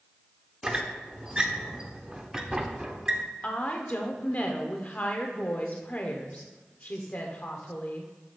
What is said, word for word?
"I don't meddle with hired boys' prayers," she said haughtily.